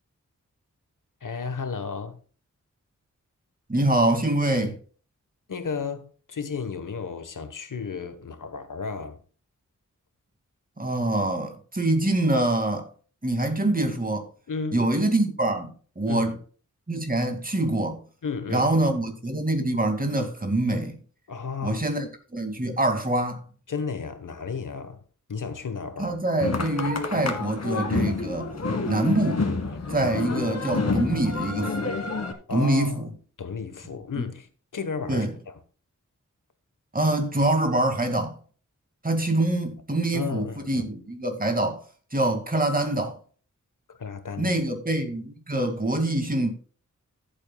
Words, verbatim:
哎，Hello，你好，幸会。那个最近有没有想去哪儿玩儿啊？啊，最近呢，你还真别说，嗯有一个地方我嗯之前去过，嗯嗯然后呢，我觉得那个地方真的很美，我啊，现在打算去二刷。真的呀？哪里呀？你想去哪儿玩它儿？在位于泰国的这个南部，在一个叫董里的一个府，董里啊，府。董里府，嗯，这边儿玩儿什么对，呀？呃，主要是玩儿海岛，它其中董里府附近有嗯嗯，一个海岛叫克拉丹岛。克拉丹岛，那个被一个国际性